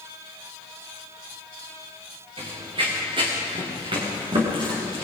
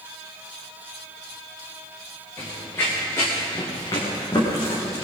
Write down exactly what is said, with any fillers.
(no speech)